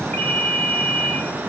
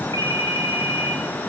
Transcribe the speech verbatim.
(no speech)